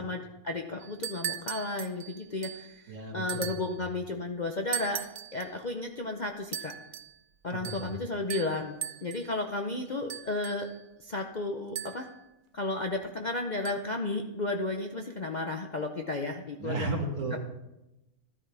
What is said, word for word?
sama adik aku tuh nggak mau kalah yang gitu-gitu ya. Ya Eee, betul. berhubung kami cuman dua saudara, yang aku inget cuman satu sih, Kak. Orang Apa tua tuh? kami tuh selalu bilang, jadi kalau kami itu, eee, satu apa, kalau ada pertengkaran di antara kami, dua-duanya itu pasti kena marah kalau kita ya, di keluarga Nah, kami itu, Kak. betul.